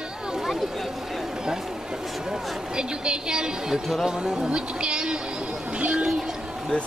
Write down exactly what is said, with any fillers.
Education, which can bring